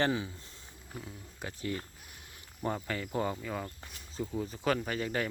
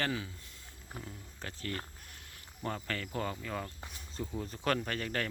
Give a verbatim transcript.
นกะจิมอบให้พ่อไม่ออกสุขุสุขคนพยายามได้